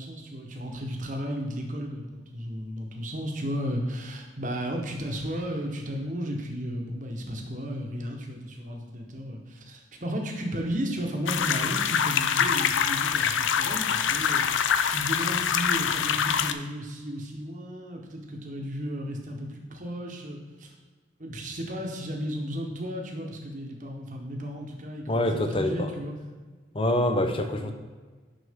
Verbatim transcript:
sens, tu vois, tu rentrais du travail ou de l'école dans ton, dans ton sens, tu vois, euh, bah hop, tu t'assois, tu t'allonges et puis euh, bon bah il se passe quoi, euh, rien, tu vois, t'es sur l'ordinateur. Euh. Puis parfois tu culpabilises, tu vois, enfin moi ça m'arrive, tu culpabilises, tu te demandes si tu es aussi, aussi loin, peut-être que tu aurais dû rester un peu plus proche. Et puis je sais pas si jamais ils ont besoin de toi, tu vois, parce que les, les parents, enfin mes parents en tout cas, ils Ouais, toi, t'allais pas. Tu vois. Ouais, ouais, bah, puis après, je me